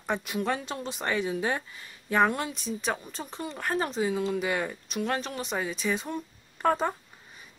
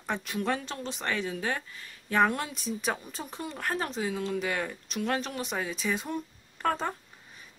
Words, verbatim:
아, 중간 정도 사이즈인데 양은 진짜 엄청 큰 거 한 장 들어있는 건데 중간 정도 사이즈 제 손바닥?